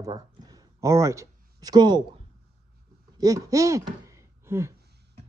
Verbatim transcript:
All right, let's go. Yeah, yeah.